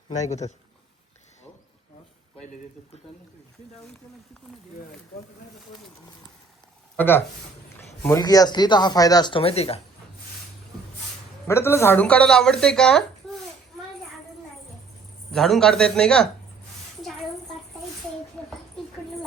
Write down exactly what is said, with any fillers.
नाही गुतत. बघा मुलगी असली तर हा फायदा असतो माहिती का बेटा. तुला झाडून काढायला आवडते का? झाडून काढता येत नाही का?